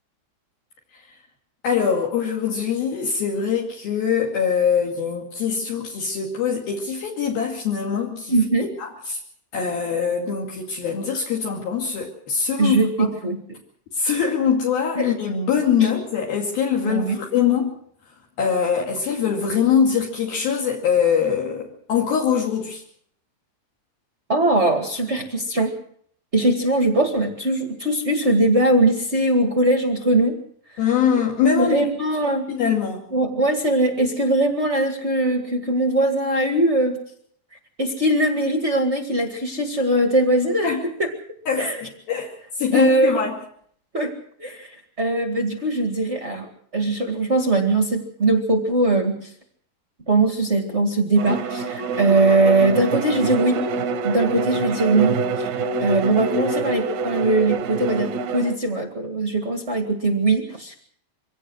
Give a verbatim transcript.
Alors aujourd'hui, c'est vrai que, heu, il y a une question qui se pose et qui fait débat finalement, qui fait Mmh mh. débat. Heu, donc tu vas me dire ce que tu en penses. Selon Je toi t'écoute. selon toi, les bonnes notes, est-ce qu'elles veulent Ouais. vraiment, heu, est-ce qu'elles veulent vraiment dire quelque chose, heu, encore aujourd'hui? Oh! Super question. Effectivement, je pense qu'on a touj tous eu ce débat au lycée ou au collège entre nous. Mmh, même au Vraiment, heu finalement. ou ouais, c'est vrai. Est-ce que vraiment la note que que que mon voisin a eue, heu, est-ce qu'il le mérite étant donné qu'il a triché sur, heu, telle voisine? C'est c'est vrai. Heu, heu, bah, du coup, je dirais alors, je je pense on va nuancer nos propos, heu, pendant ce cette pendant ce débat. Heu, d'un côté, je vais dire oui, d'un côté, je vais dire non. Heu, on va commencer par les par le les côtés, on va dire positifs, voilà, quoi. Je vais commencer par les côtés oui.